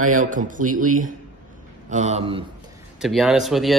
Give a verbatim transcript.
out completely. Um, to be honest with you,